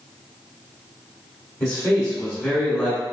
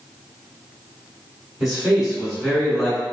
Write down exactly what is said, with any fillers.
His face was very like